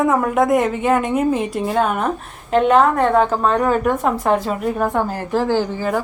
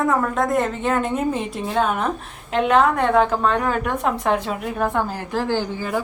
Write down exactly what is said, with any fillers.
നമ്മളുടെ ദേവികയാണെങ്കിൽ മീറ്റിങ്ങിലാണ്. എല്ലാ നേതാക്കന്മാരുമായിട്ട് സംസാരിച്ചുകൊണ്ടിരിക്കുന്ന സമയത്ത് ദേവികയുടെ